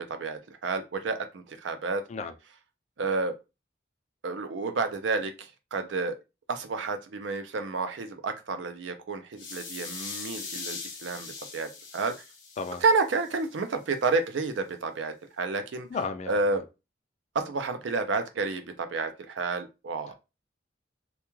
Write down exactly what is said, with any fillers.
بطبيعة الحال، وجاءت الانتخابات. نعم، آآ وبعد ذلك قد أصبحت بما يسمى حزب أكثر، الذي يكون حزب الذي يميل إلى الإسلام بطبيعة الحال. طبعًا، وكان كان كانت تمثل في طريق جيدة بطبيعة الحال، لكن نعم يعني آآ أصبح انقلاب عسكري بطبيعة الحال، و